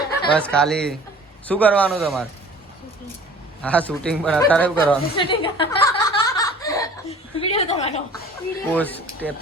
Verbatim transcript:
બસ ખાલી શું કરવાનું તમારે? હા શૂટિંગ પણ અત્યારે શું કરવાનું? પોસ્ટ